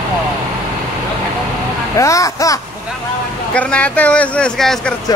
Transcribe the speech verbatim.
Kernete wis wis guys kerja.